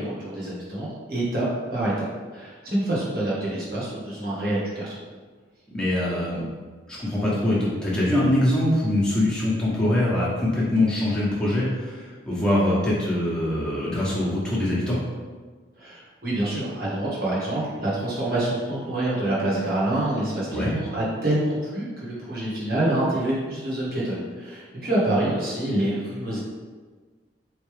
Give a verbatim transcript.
retours des habitants, étape par étape. C'est une façon d'adapter l'espace aux besoins réels du quartier. Mais heu, je comprends pas trop et tu as déjà vu un exemple où une solution temporaire a complètement changé le projet? Voire, heu, peut-être, heu, grâce au retour des habitants? Oui, bien sûr. À Nantes, par exemple, la transformation temporaire de la place Gralin en espace Ouais. piéton a tellement plu que le projet final a intégré plus de zones piétonnes. Et puis à Paris aussi, les rues